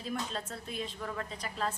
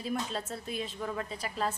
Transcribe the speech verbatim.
मध्ये म्हटलं चल तू यश बरोबर त्याच्या क्लास